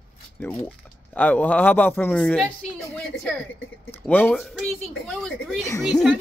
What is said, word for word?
I, how about from especially in the winter when it's freezing, when it was three degrees